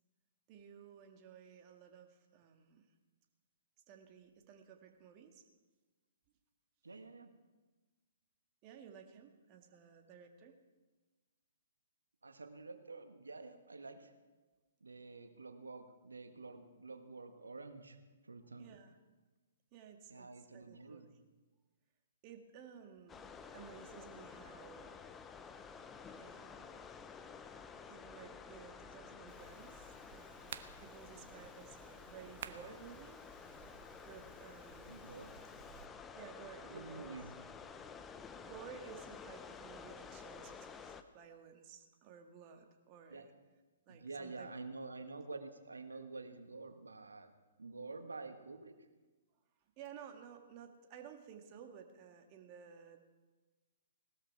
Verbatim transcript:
Do you enjoy a lot of um, Stanley Stanley Kubrick movies? Yeah, yeah, yeah. Yeah, you like him as a director? As a director, yeah, yeah, I like the Clockwork, the Clock, Clockwork Orange, for example. Yeah, yeah, it's Yeah, it's it's a a good good movie. movie. It um amazes me how how like directed Tarantino is. It was described as a very gore movie, but um yeah, but the gore isn't like the movie that shows us like violence or blood or Yeah, like yeah, some yeah. type I of know, I know what is, I know what is gore, but gore by Kubrick. yeah no no not I don't think so, but uh, in the